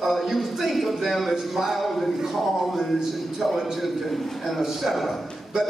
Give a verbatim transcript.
Uh, you think of them as mild and calm and as intelligent and, and et cetera. But